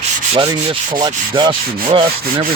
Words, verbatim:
letting this collect dust and rust and everything.